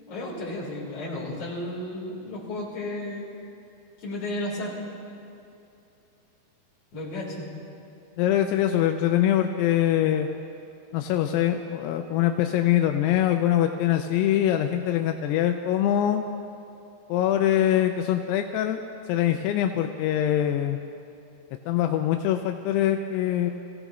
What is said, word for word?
A mí me gustaría, sí. A mí me gustan los juegos que, que meten el azar, los gachas. Yo creo que sería súper entretenido porque, no sé, pues hay como una especie de mini torneo, alguna cuestión así. A la gente le encantaría ver cómo jugadores que son tryhard se la ingenian porque están bajo muchos factores que